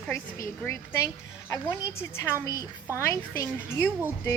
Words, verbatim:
supposed to be a group thing. I want you to tell me five things you will do